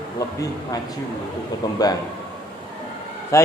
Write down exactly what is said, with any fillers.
lebih maju untuk berkembang.